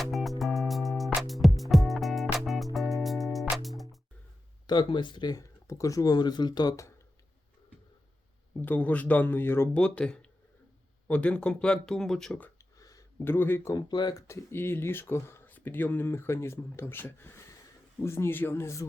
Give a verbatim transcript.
Так, майстри, покажу вам результат довгожданої роботи. Один комплект тумбочок, другий комплект і ліжко з підйомним механізмом. Там ще узніжжя внизу.